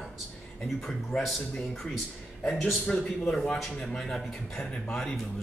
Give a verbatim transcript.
pounds, and you progressively increase. And just for the people that are watching that might not be competitive bodybuilders,